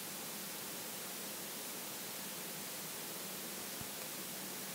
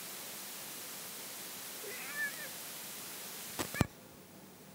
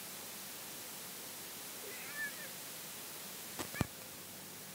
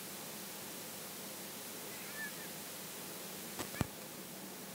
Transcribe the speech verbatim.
(no speech)